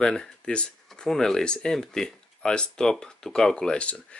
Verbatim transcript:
when this funnel is empty, I stop the calculation.